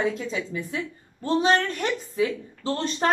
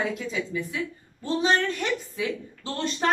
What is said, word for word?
hareket etmesi, bunların hepsi doğuştan